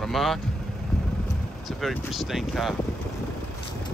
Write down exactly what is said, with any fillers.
It's a very pristine car.